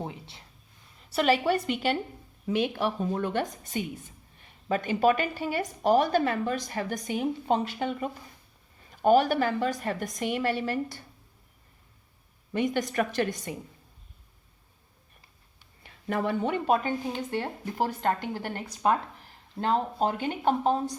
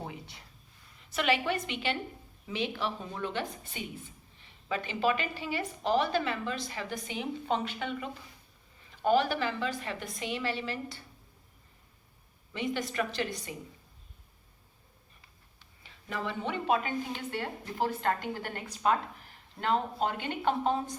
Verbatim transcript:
OH. So likewise we can make a homologous series. But important thing is all the members have the same functional group. All the members have the same element. Means the structure is same. Now one more important thing is there before starting with the next part. Now organic compounds